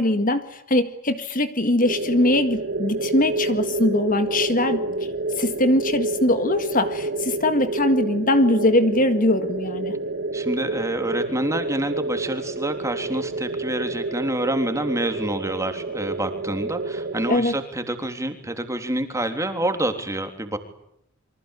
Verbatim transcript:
hani hep sürekli iyileştirmeye gitme çabasında olan kişiler sistemin içerisinde olursa sistem de kendiliğinden düzelebilir diyorum yani. Şimdi, eee, öğretmenler genelde başarısızlığa karşı nasıl tepki vereceklerini öğrenmeden mezun oluyorlar, eee, baktığında. Hani, oysa Evet. pedagoji pedagojinin kalbi orada atıyor bir bak